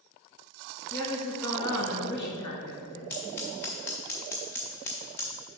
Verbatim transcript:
Yeah, this is going on. I wish you practiced it.